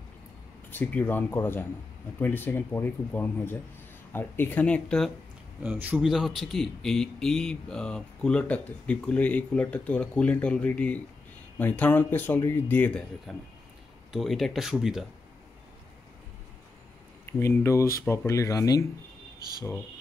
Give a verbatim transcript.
CPU run করা যায় না, টোয়েন্টি সেকেন্ড পরেই খুব গরম হয়ে যায়। আর এখানে একটা সুবিধা হচ্ছে কি, এই এই কুলারটাতে, ডিপ কুলার এই কুলারটাতে ওরা কুলেন্ট অলরেডি মানে থার্মাল পেস্ট অলরেডি দিয়ে দেয় এখানে, তো এটা একটা সুবিধা। Windows properly running, so